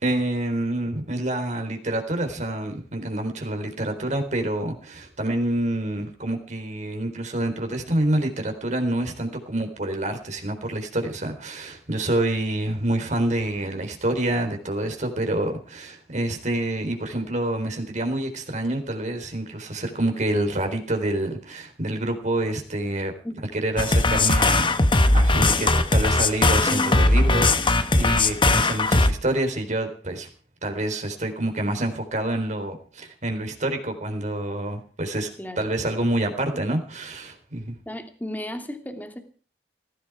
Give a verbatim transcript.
Em, es la literatura, o sea, me encanta mucho la literatura, pero también como que incluso dentro de esta misma literatura no es tanto como por el arte, sino por la historia. O sea, yo soy muy fan de la historia, de todo esto, pero este, y por ejemplo, me sentiría muy extraño tal vez incluso ser como que el rarito del, del grupo, este, al querer acercarme a, a gente que tal vez ha leído cientos de libros y conocen muchas historias y yo pues tal vez estoy como que más enfocado en lo, en lo histórico cuando pues es tal Claro. vez algo muy aparte, ¿no? Ujú. También Me haces, pe- me haces